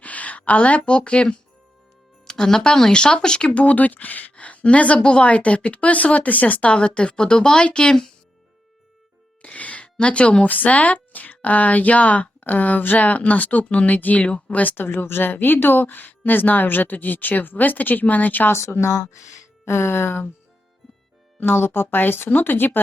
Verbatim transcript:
Але поки, напевно, і шапочки будуть. Не забувайте підписуватися, ставити вподобайки. На цьому все. Я вже наступну неділю виставлю вже відео. Не знаю вже тоді, чи вистачить в мене часу на, на лопапейсу. Ну, тоді